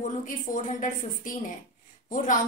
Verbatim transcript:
बोलूँ कि four hundred fifteen है, वो राउंड